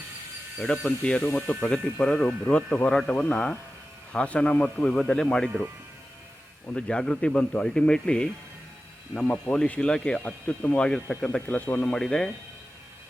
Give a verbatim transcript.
ಎಡಪಂಥೀಯರು ಮತ್ತು ಪ್ರಗತಿಪರರು ಬೃಹತ್ ಹೋರಾಟವನ್ನು ಹಾಸನ ಮತ್ತು ವಿಭದಲ್ಲೇ ಮಾಡಿದರು. ಒಂದು ಜಾಗೃತಿ ಬಂತು. ಅಲ್ಟಿಮೇಟ್ಲಿ ನಮ್ಮ ಪೊಲೀಸ್ ಇಲಾಖೆ ಅತ್ಯುತ್ತಮವಾಗಿರ್ತಕ್ಕಂಥ ಕೆಲಸವನ್ನು ಮಾಡಿದೆ.